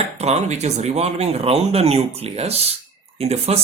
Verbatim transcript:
electron which is revolving around the nucleus in the first